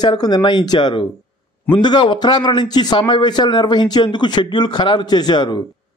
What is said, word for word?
సమావేశాలకు నిర్ణయించారు. ముందుగా ఉత్తరాంధ్ర నుంచి సమావేశాలు నిర్వహించేందుకు షెడ్యూల్ ఖరారు చేశారు.